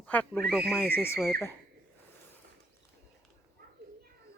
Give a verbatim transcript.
พักดูดอกไม้สวยๆไป